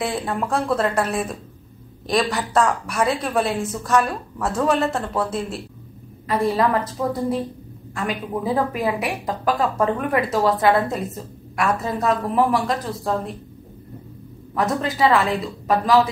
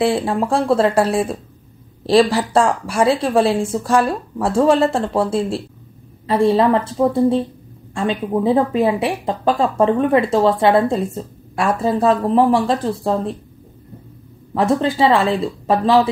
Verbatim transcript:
అంటే నమ్మకం కుదరటం లేదు. ఏ భర్త భార్యకి ఇవ్వలేని సుఖాలు మధు వల్ల తను పొందింది. అది ఎలా మర్చిపోతుంది? ఆమెకు గుండె నొప్పి అంటే తప్పక పరుగులు పెడుతూ వస్తాడని తెలుసు. ఆత్రంగా గుమ్మం వంక చూస్తోంది. మధుకృష్ణ రాలేదు. పద్మావతి